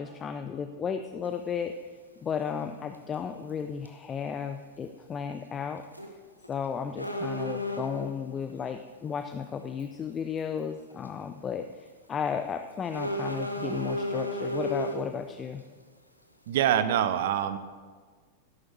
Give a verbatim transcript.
Just trying to lift weights a little bit, but um, I don't really have it planned out. So I'm just kind of going with like watching a couple YouTube videos, um, but I, I plan on kind of getting more structured. What about what about you? Yeah, no. Um,